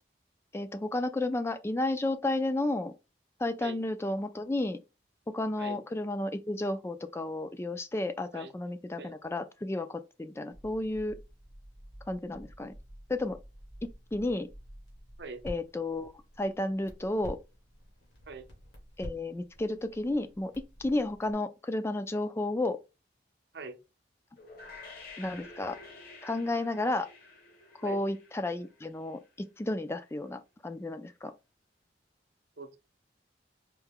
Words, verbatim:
えっと、他の車がいない状態での最はい。短ルートをもとに、他はい。の車の位置情報とかを利用して、あ、じゃはい。あこの道ダはい。メだから、次はこっちみたいな、そういう感じなんですかね。それとも、一気に、はい。えっと、最短ルートを、はい。えー見つけるときに、もう一気に他の車の情報を、はい。何ですか、考えながら、はい。こう言ったらいいっていうのを一度に出すような感じなんですか？そう